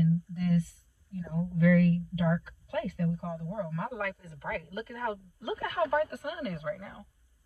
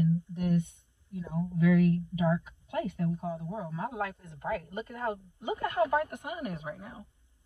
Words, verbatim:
in this, you know, very dark place that we call the world. My life is bright. Look at how look at how bright the sun is right now.